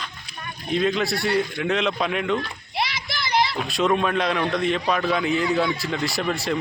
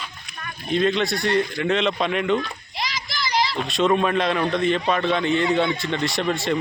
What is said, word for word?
ఈ వెహికల్ వచ్చేసి రెండు వేల పన్నెండు ఒక షోరూమ్ బండి లాగానే ఉంటుంది. ఏ పార్ట్ కానీ ఏది కానీ చిన్న డిస్టర్బెన్స్